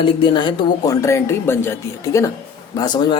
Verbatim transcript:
लिख देना है तो वो कॉन्ट्रा एंट्री बन जाती है। ठीक है ना, बात समझ में